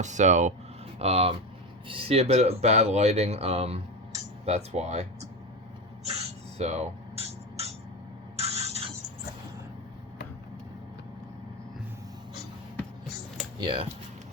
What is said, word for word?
So, um, if you see a bit of bad lighting, um, that's why. So, yeah.